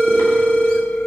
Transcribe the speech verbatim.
(no speech)